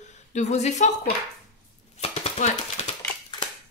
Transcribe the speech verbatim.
de vos efforts, quoi. Ouais.